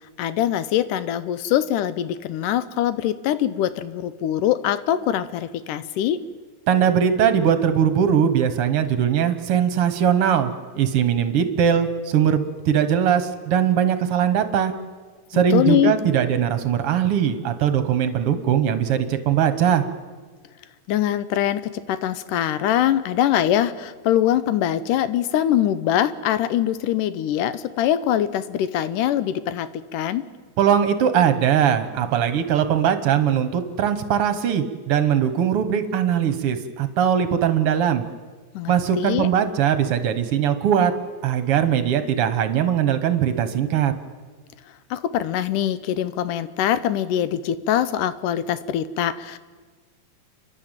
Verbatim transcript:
Ada nggak sih tanda khusus yang lebih dikenal kalau berita dibuat terburu-buru atau kurang verifikasi? Tanda berita dibuat terburu-buru biasanya judulnya sensasional, isi minim detail, sumber tidak jelas, dan banyak kesalahan data. Sering Betul nih. juga tidak ada narasumber ahli atau dokumen pendukung yang bisa dicek pembaca. Dengan tren kecepatan sekarang, ada nggak ya peluang pembaca bisa mengubah arah industri media supaya kualitas beritanya lebih diperhatikan? Peluang itu ada, apalagi kalau pembaca menuntut transparasi dan mendukung rubrik analisis atau liputan mendalam. Mengerti? Masukan pembaca bisa jadi sinyal kuat agar media tidak hanya mengandalkan berita singkat. Aku pernah nih kirim komentar ke media digital soal kualitas berita.